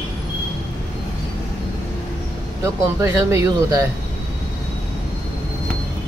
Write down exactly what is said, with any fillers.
जो कंप्रेसर में यूज़ होता है।